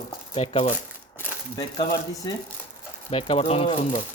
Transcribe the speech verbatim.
back cover back cover দিছে back কভারটা অনেক সুন্দর